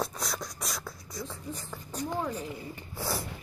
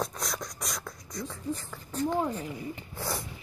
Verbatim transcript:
This morning.